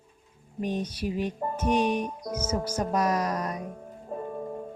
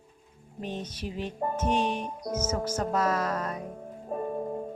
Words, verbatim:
มีชีวิตที่สุขสบาย